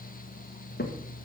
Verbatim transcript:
(no speech)